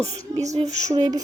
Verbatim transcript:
Biz bir şuraya bir